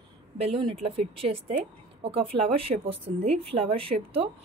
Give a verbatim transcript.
Balloon ఇట్లా fit చేస్తే ఒక ఫ్లవర్ షేప్ వస్తుంది. ఫ్లవర్ షేప్తో